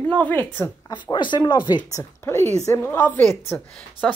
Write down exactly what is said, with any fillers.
Love it. Of course him love it. Please, him love it. So